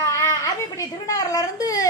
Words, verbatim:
அருமைப்பட்டி திருநகர்ல இருந்து